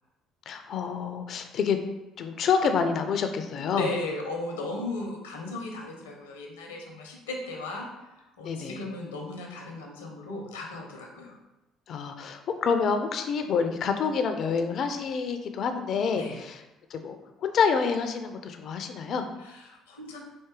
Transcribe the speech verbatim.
어 되게 좀 추억이 많이 남으셨겠어요. 네. 어 너무 감성이 다르더라고요. 옛날에 정말 십 대 때와 어 네네. 지금은 너무나 다른 감성으로 다가오더라고요. 아 어 그러면 혹시 뭐 이렇게 가족이랑 여행을 하시기도 하는데 네. 이렇게 뭐 혼자 여행하시는 것도 좋아하시나요? 혼자